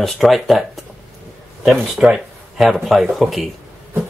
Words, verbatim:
Demonstrate that, demonstrate how to play hooky